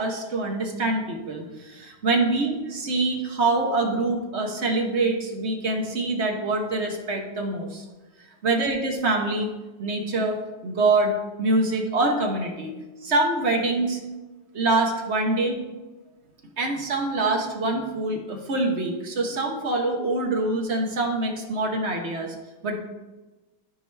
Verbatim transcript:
us to understand people. When we see how a group uh, celebrates, we can see that what they respect the most. Whether it is family, nature, God, music, or community. Some weddings last one day, and some last one full, a full week. So some follow old rules and some mix modern ideas. But